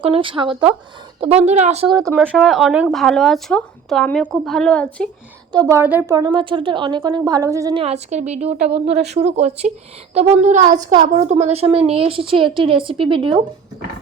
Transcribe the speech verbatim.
অনেক স্বাগত। তো বন্ধুরা, আশা করি তোমরা সবাই অনেক ভালো আছো। তো আমিও খুব ভালো আছি। তো বড়দের প্রণাম আর ছোটদের অনেক অনেক ভালোবাসা জানিয়ে আজকের ভিডিওটা বন্ধুরা শুরু করছি। তো বন্ধুরা, আজকে আবারও তোমাদের সামনে নিয়ে এসেছি একটি রেসিপি ভিডিও।